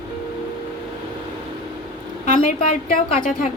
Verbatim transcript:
আমের পাল্পটাও কাঁচা থাকবে।